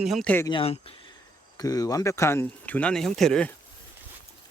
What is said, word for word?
형태 그냥 그 완벽한 교란의 형태를